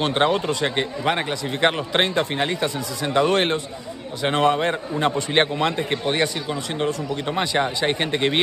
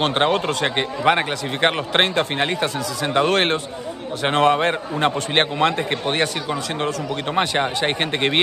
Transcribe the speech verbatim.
contra otro, o sea que van a clasificar los treinta finalistas en sesenta duelos, o sea no va a haber una posibilidad como antes que podías ir conociéndolos un poquito más, ya, ya hay gente que viene.